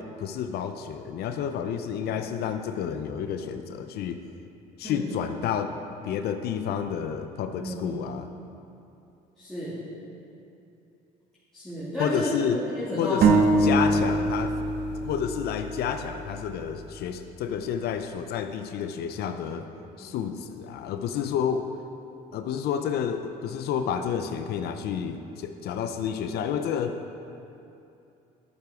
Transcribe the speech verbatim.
不是包权，你要修的法律是应该是让这个人有一个选择去去转到别的地方的 public school 啊，是是，或者是或者是加强他，或者是来加强他这个学这个现在所在地区的学校的素质啊，而不是说。而不是说这个，不是说把这个钱可以拿去缴缴到私立学校，因为这个